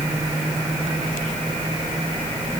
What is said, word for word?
(no speech)